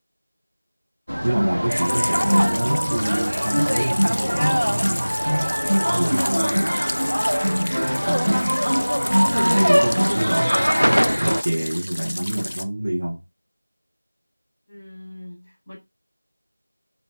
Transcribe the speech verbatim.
Nhưng mà ngoài cái phần cắm trại thì mình muốn đi thăm thú những cái chỗ mà có nhiều thiên nhiên thì uh, mình đang nghĩ tới những cái đồi thông đồi chè với thì bạn không biết là bạn có muốn đi không? Ừm, mình